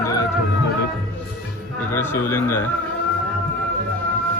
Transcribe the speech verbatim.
थोडे थोडे इकडे शिवलिंग आहे.